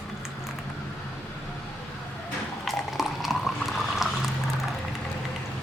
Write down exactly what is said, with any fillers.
(no speech)